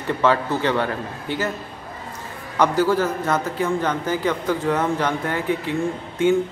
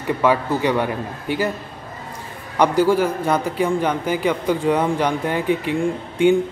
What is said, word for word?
के part two के बारे में, ठीक है। अब देखो जहाँ तक कि हम जानते हैं कि अब तक जो है हम जानते हैं कि किंग तीन